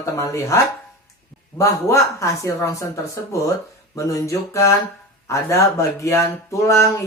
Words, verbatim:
teman lihat bahwa hasil ronsen tersebut menunjukkan ada bagian tulang